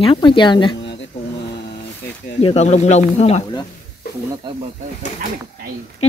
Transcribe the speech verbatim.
Nhóc hết trơn nè. Vừa còn lùng lùng không à.